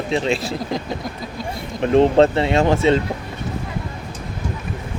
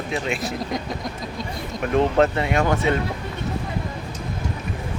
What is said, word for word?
Direct. Malubat na yung mga cellphone.